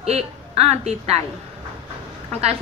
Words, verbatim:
et en détail. Donc,